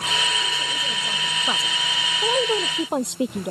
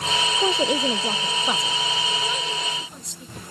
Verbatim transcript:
Of course it isn't exactly pleasant, but I'm going to keep on speaking to